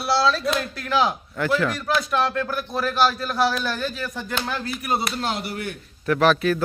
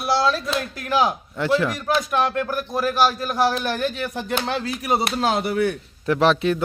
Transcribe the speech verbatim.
ਲਾ ਨਹੀਂ ਗਾਰੰਟੀ ਨਾ ਕੋਈ ਵੀਰ ਭਰਾ ਸਟਾਂਪ ਪੇਪਰ ਤੇ ਕੋਰੇ ਕਾਗਜ਼ ਤੇ ਲਿਖਾ ਕੇ ਲੈ ਜਾਏ ਜੇ ਸੱਜਣ ਮੈਂ ਵੀਹ ਕਿਲੋ ਦੁੱਧ ਨਾ ਦੇਵੇ ਤੇ ਬਾਕੀ